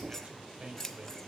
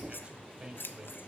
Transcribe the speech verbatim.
Thank you.